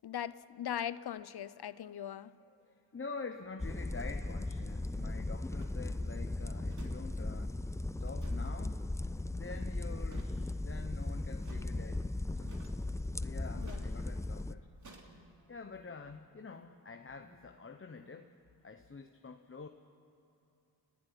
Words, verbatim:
That's diet conscious, I think you are. No, it's not really diet conscious. My doctor said like uh, if you don't uh, stop now, then you're then no one can save you diabetes. So yeah, I Yeah. gotta stop it. Yeah, but uh, you know, I have this uh, alternative. I switched from flour